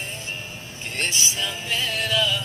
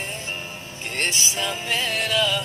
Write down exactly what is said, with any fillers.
(no speech)